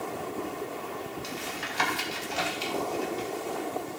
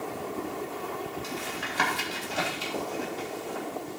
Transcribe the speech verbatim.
(no speech)